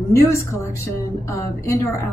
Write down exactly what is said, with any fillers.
newest collection of indoor